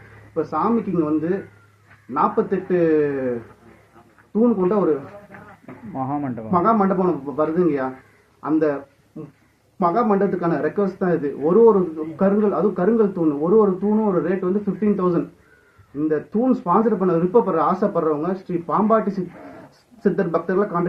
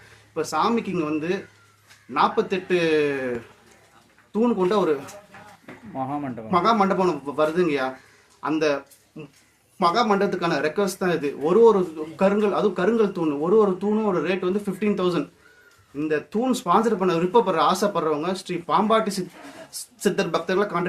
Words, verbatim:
இப்போ சாமிக்கு இங்கே வந்து நாற்பத்தெட்டு தூண் கொண்ட ஒரு மகா மண்டபம் மகா மண்டபம் வருதுங்கய்யா. அந்த மகா மண்டபத்துக்கான ரெக்வஸ்ட் தான் இது. ஒரு ஒரு கருங்கல், அதுவும் கருங்கல் தூண், ஒரு ஒரு தூணும் ஒரு ரேட் வந்து ஃபிஃப்டீன் தௌசண்ட். இந்த தூண் ஸ்பான்சர் பண்ண விருப்பப்படுற ஆசைப்படுறவங்க ஸ்ரீ பாம்பாட்டி சித்தர் பக்தர்களை கான்டாக்ட்